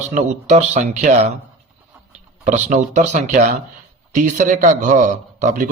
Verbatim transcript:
प्रश्न उत्तर संख्या प्रश्न उत्तर संख्या तीसरे का घ, तो आप लिखो